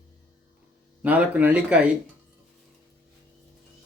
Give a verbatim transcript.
ನಾಲ್ಕು ನಳ್ಳಿಕಾಯಿ,